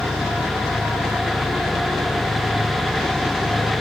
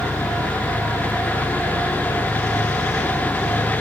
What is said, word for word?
(no speech)